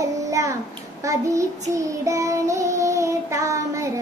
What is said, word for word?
പതിച്ചിടണേ താമര